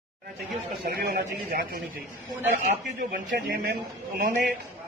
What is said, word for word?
चाहिए, उसका सर्वे होना चाहिए, जांच होनी चाहिए। और आपके जो वंशज हैं मैम, उन्होंने